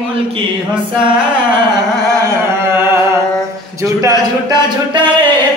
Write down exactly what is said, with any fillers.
मुल्की हंसा झूठा झूठा झूठा रे